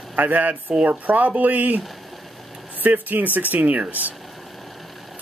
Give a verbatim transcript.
I've had for probably fifteen, sixteen years.